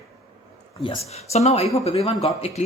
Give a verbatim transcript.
Yes. So now I hope everyone got a clear